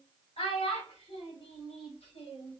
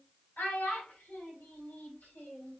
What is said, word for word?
I actually need to